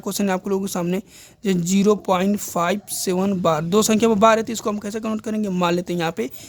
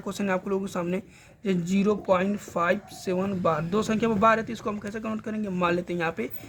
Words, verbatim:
question है आप लोगों के सामने zero point five seven bar, दो संख्या पर बार है तो इसको हम कैसे कन्वर्ट करेंगे, मान लेते हैं यहाँ पे